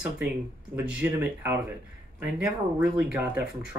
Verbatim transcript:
something legitimate out of it. And I never really got that from Trump.